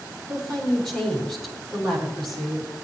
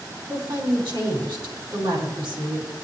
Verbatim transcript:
You'll find you changed, the latter pursued.